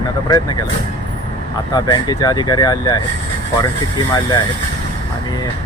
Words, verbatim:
आता प्रयत्न केला. आता बँकेचे अधिकारी आलेले आहेत, फॉरेन्सिक टीम आलेले आहेत आणि